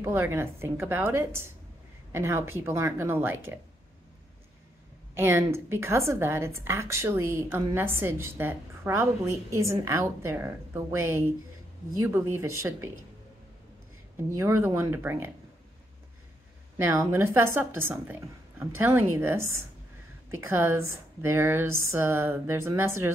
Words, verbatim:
people are going to think about it and how people aren't going to like it. And because of that, it's actually a message that probably isn't out there the way you believe it should be. And you're the one to bring it. Now, I'm going to fess up to something. I'm telling you this because there's, uh, there's a message